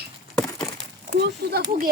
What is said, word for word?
Kursuz da Hugi.